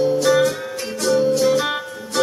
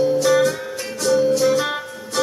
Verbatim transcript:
(no speech)